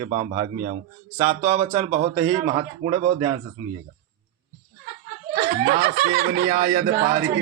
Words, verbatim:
वाम भाग में आऊं। सातवां वचन बहुत ही महत्वपूर्ण है, बहुत ध्यान से सुनिएगा। मां सेवनिया यद पारिक